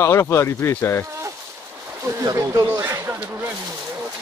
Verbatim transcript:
Ora fa la ripresa, eh. Che dolore.